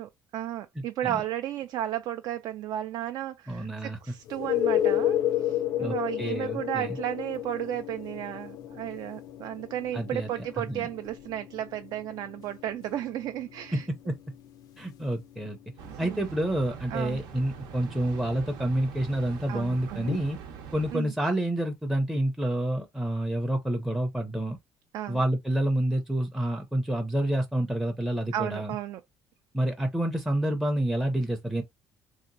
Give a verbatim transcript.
ఆ! ఇప్పుడు ఆల్రెడీ చాలా పొడుగయిపోయింది. వాళ్ళ నాన్న అవునా? సిక్స్ టూ అనమాట. హ్మ్. ఆహ్, ఓకే. ఈమె కూడా ఓకే. అట్లానే పొడుగయిపోయింది. ఆహ్, అయ్ అందుకనే అదే. ఇప్పుడే అదే. పొట్టి పొట్టి అదేలెండి. అని పిలుస్తున్నా. ఎట్లా పెద్దయిగా నన్ను పొట్టంటదని. ఓకే. ఓకే. అయితే హ్మ్. ఇప్పుడు అంటే ఆ! ఇన్ కొంచెం వాళ్ళతో కమ్యూనికేషన్ అదంతా అవును. బావుంది అవును. కానీ, కొన్ని కొన్ని హ్మ్. సార్లు ఏం జరుగుతదంటే ఇంట్లో ఆహ్, ఎవరో ఒకళ్ళు గొడవ పడడం, ఆ! వాళ్ళ పిల్లల ముందే చూస్ ఆహ్, కొంచెం అబ్జర్వ్ చేస్తా ఉంటారు కదా! పిల్లలు అది కూడా. అవును. అవును. మరి అటువంటి సందర్భాలను ఎలా డీల్ చేస్తారు? ఎ